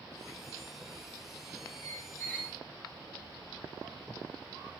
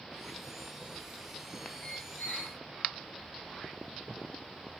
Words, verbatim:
(no speech)